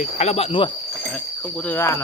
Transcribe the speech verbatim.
khá là bận luôn. Đấy, không có thời gian.